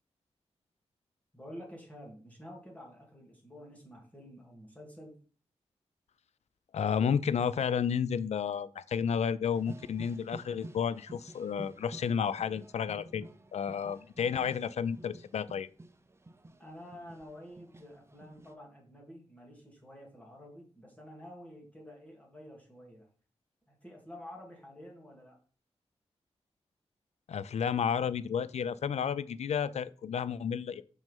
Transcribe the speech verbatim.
بقول لك يا شهاب، مش ناوي كده على آخر الأسبوع نسمع فيلم أو مسلسل؟ آه ممكن اه فعلا ننزل. آه محتاج ان أنا اغير جو. ممكن ننزل اخر الاسبوع نشوف، آه نروح سينما او حاجه نتفرج على فيلم. آه انت ايه نوعيه الافلام اللي انت بتحبها طيب؟ أنا نوعية أفلام طبعا أجنبي، ماليش شوية في العربي، بس أنا ناوي كده إيه أغير شوية. في أفلام عربي حاليا ولا لأ؟ افلام عربي دلوقتي، الافلام العربي الجديده تا- كلها ممله.